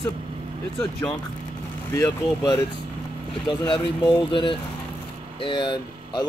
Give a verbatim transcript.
It's a, it's a junk vehicle, but it's it doesn't have any mold in it, and I